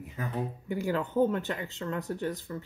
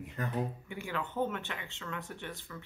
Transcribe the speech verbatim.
Yeah. I'm gonna get a whole bunch of extra messages from